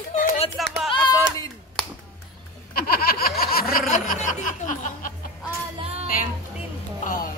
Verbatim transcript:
What's up mga ka-solid? Ano na dito mo? Alam. Ten. Ten po.